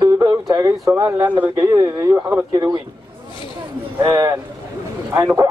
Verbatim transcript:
baa u taagay Soomaaliland nabadgelyadeeda iyo waxqabadkeeda weyn ee aynu